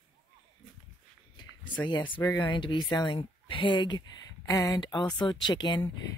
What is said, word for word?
So yes, we're going to be selling pig and also chicken.